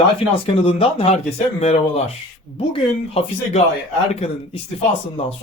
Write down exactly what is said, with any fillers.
Finans kanalından herkese merhabalar. Bugün Hafize Gaye Erkan'ın istifasından sonra